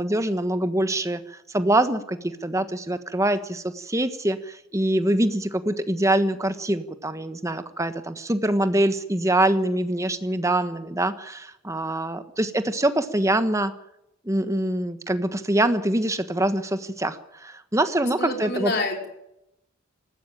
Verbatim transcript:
молодежи намного больше соблазнов каких-то, да, то есть вы открываете соцсети, и вы видите какую-то идеальную картинку, там, я не знаю, какая-то там супермодель с идеальными внешними данными, да. А, то есть это все постоянно, м, м, как бы постоянно ты видишь это в разных соцсетях. У нас все равно Просто как-то это вот напоминает.